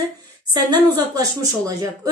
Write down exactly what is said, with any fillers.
senden uzaklaşmış olacak.